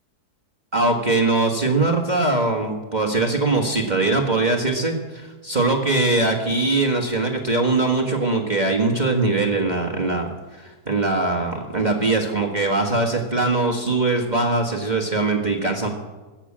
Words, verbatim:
Ah, ok, no, sí es una ruta, um, por decir así como citadina, podría decirse, solo que aquí en la ciudad en la que estoy abunda mucho, como que hay mucho desnivel en la, en la, en la, en las vías, como que vas a veces plano, subes, bajas y así sucesivamente y cansan.